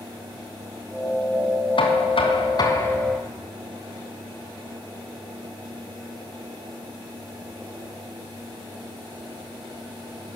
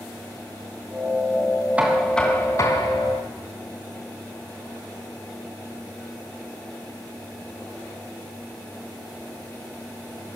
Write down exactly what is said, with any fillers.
(no speech)